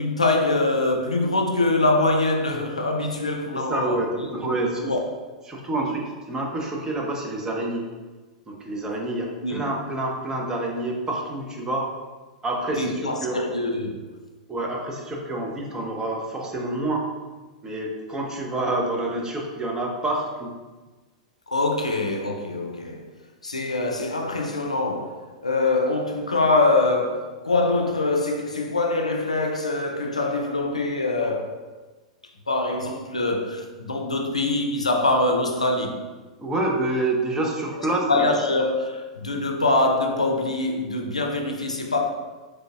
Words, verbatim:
Une taille euh, plus grande que la moyenne habituelle C'est pour ça, ouais. un, pour un Ouais, su- su- oiseau. surtout un truc qui m'a un peu choqué là-bas, c'est les araignées. Donc les araignées, il y a plein, Oui. plein, plein d'araignées partout où tu vas. Après, c'est Des sûr que, cancers de... ouais, après c'est sûr qu'en ville, t'en auras forcément moins. Mais quand tu vas dans la nature, il y en a partout. Ok, ok, ok. C'est euh, c'est impressionnant. Euh, en tout cas, euh, quoi d'autre? C'est c'est quoi les réflexes euh, que tu as développés, euh, par exemple, euh, dans d'autres pays, mis à part euh, l'Australie? Ouais, ben, déjà sur Ce place, voyage, euh, de ne pas, ne pas oublier, de bien vérifier ses pas.